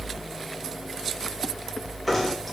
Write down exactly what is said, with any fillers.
(no speech)